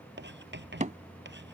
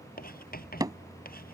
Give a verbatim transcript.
(no speech)